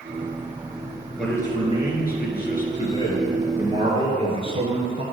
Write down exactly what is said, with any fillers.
But its remains exist today. The marble of the southern